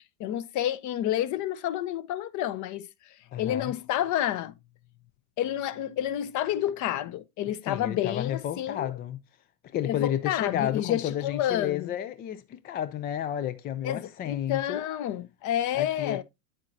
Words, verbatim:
Eu não sei, em inglês ele não falou nenhum palavrão, mas ele não Aham. estava ele não é ele não estava educado, ele Sim, estava ele estava bem, assim, revoltado. Porque ele poderia ter revoltado e chegado com toda a gentileza gesticulando. e explicado, né? Olha, aqui é o meu Exa assento, então, aqui é. é.